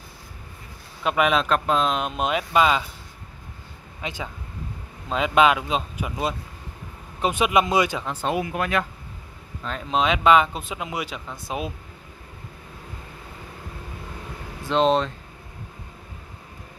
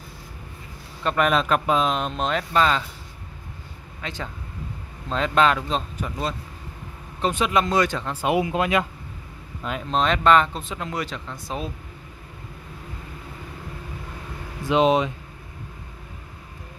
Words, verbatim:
Cặp này là cặp uh, em ét ba. Hay chả em ét ba đúng rồi, chuẩn luôn. Công suất năm mươi chở kháng sáu ohm các bác nhá. Đấy, em ét ba công suất năm mươi chở kháng sáu ohm. Rồi